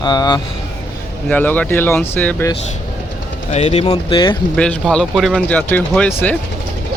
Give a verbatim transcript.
ঝালকাঠি লঞ্চে বেশ এরই মধ্যে বেশ ভালো পরিমাণ যাত্রী হয়েছে।